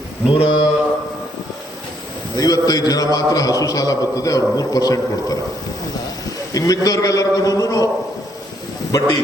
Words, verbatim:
ನೂರ ಐವತ್ತೈದು ಜನ ಮಾತ್ರ ಹಸು ಸಾಲ ಬರ್ತದೆ, ಅವ್ರು ಮೂರು ಪರ್ಸೆಂಟ್ ಕೊಡ್ತಾರೆ. ಇನ್ನು ಮಿಕ್ದವ್ರಿಗೆಲ್ಲರಿಗೂ ಬಡ್ಡಿ